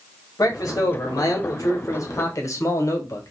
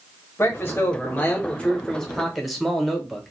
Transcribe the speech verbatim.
Breakfast over, my uncle drew from his pocket a small notebook.